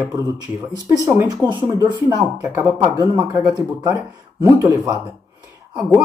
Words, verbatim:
produtiva, especialmente o consumidor final, que acaba pagando uma carga tributária muito elevada. Agora,